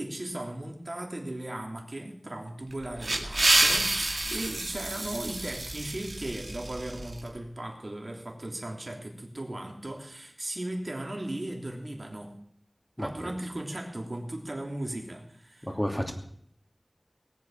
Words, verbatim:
e ci sono montate delle amache tra un tubolare e l'altro e c'erano i tecnici che dopo aver montato il palco, dopo aver fatto il soundcheck e tutto quanto, si mettevano lì e dormivano, ma Ma, durante il concerto con tutta la musica. ma come faccio?